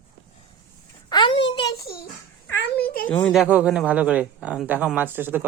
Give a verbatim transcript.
আমি দেখি আমি দেখি তুমি দেখো ওখানে ভালো করে দেখো মাছটার সাথে